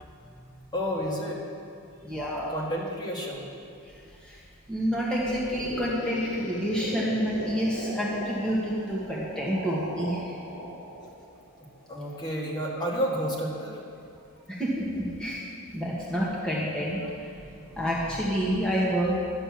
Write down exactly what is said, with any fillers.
Oh, is it? Yeah, Content creation. not exactly content creation, but yes, contributing to content only. Okay, yeah. Are you a ghost hunter? That's not content. Actually, I work